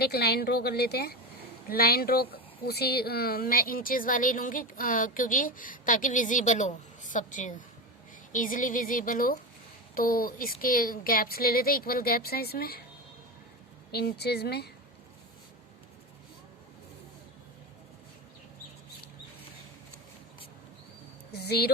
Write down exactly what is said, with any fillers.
एक line draw कर लेते हैं। लाइन ड्रॉ उसी आ, मैं इंचेस वाली लूँगी क्योंकि ताकि विजिबल हो सब चीज़, इजीली विजिबल हो। तो इसके गैप्स ले लेते हैं, इक्वल गैप्स हैं इसमें इंचेस में। जीरो